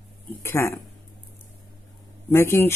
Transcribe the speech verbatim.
你看 making